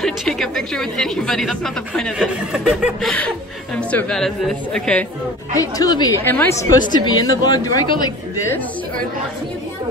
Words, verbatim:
Take a picture with anybody, that's not the point of this. I'm so bad at this. Okay. Hey, Tullaby, am I supposed to be in the vlog? Do I go like this? Or